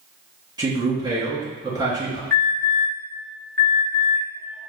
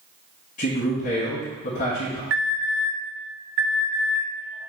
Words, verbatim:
She grew pale, Apache.